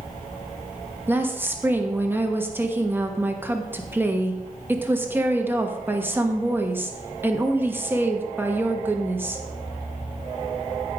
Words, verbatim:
Last spring, when I was taking out my cub to play, it was carried off by some boys and only saved by your goodness.